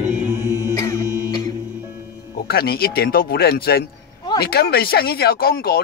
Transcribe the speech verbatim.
我看你一点都不认真，你根本像一条公狗。